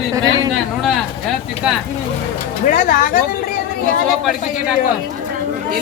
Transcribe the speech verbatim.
ಬಿಡೋದು ಆಗೋದಿಲ್ರಿ ಅಂದ್ರೆ